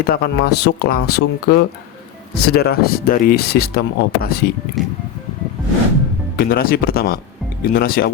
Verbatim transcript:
kita akan masuk langsung ke sejarah dari sistem operasi. Generasi pertama, generasi awal